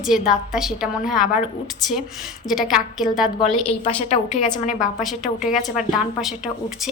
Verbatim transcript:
যে দাঁতটা সেটা মনে হয় আবার উঠছে, যেটাকে আক্কেল দাঁত বলে। এই পাশেটা উঠে গেছে, মানে বাঁ পাশেরটা উঠে গেছে, এবার ডান পাশেরটা উঠছে।